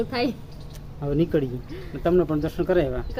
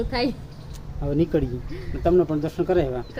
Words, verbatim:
થાય હવે નીકળીએ તમને પણ દર્શન કરાવ્યા